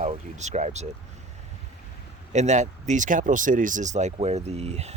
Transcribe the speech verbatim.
how he describes it. And that these capital cities is like where the